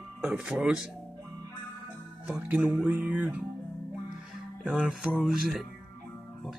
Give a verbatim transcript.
Unfroze it. Fucking weird. Unfroze it.